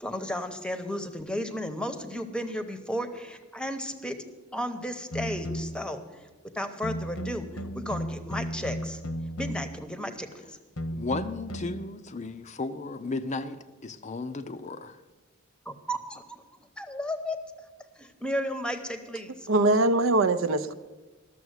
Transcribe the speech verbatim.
as long as y'all understand the rules of engagement, and most of you have been here before and spit on this stage. So without further ado, we're going to get mic checks. Midnight, can we get a mic check, please? One, two, three, four. Midnight is on the door. I love it. Miriam, mic check, please. Man, my one is in the school.